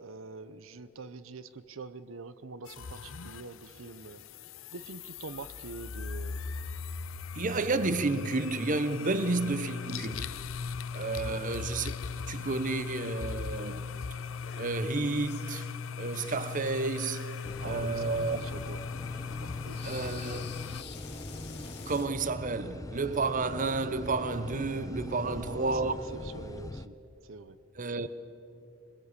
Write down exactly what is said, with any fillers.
Euh, je t'avais dit, est-ce que tu avais des recommandations particulières, des films, des films qui t'ont marqué, des... Il y a, il y a des films cultes, il y a une belle liste de films cultes. Euh, je sais, tu connais euh, euh, Heat, euh, Scarface, Ah oui, euh, Scarface, j'adore. euh, comment il s'appelle? Le Parrain un, le Parrain deux, le Parrain C'est trois. exceptionnel aussi, c'est vrai. euh,